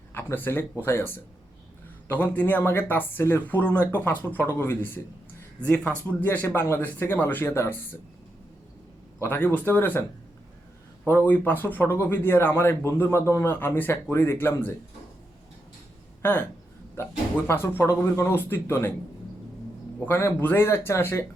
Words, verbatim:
আপনার ছেলে কোথায় আছে। তখন তিনি আমাকে তার ছেলের পুরনো একটা পাসপোর্ট ফটোকপি দিছে, যে পাসপোর্ট দিয়ে সে বাংলাদেশ থেকে মালয়েশিয়াতে আসছে। কথা কি বুঝতে পেরেছেন? পরে ওই পাসপোর্ট ফটোকপি দিয়ে আমার এক বন্ধুর মাধ্যমে আমি চেক করে দেখলাম যে হ্যাঁ ওই পাসপোর্ট ফটোকপির কোনো অস্তিত্ব নেই। ওখানে বোঝাই যাচ্ছে না সে